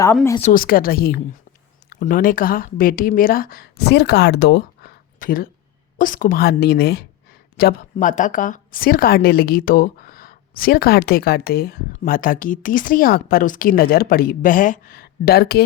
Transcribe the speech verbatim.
आराम महसूस कर रही हूँ। उन्होंने कहा, बेटी मेरा सिर काट दो। फिर उस कुम्हारनी ने जब माता का सिर काटने लगी तो सिर काटते काटते माता की तीसरी आंख पर उसकी नज़र पड़ी। वह डर के